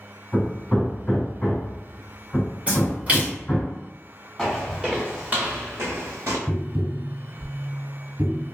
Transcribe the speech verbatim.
(no speech)